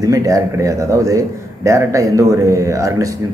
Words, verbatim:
இதுமே டைரக்ட் கிடையாது. அதாவது டைரக்டா எந்த ஒரு ஆர்கனைசேஷன்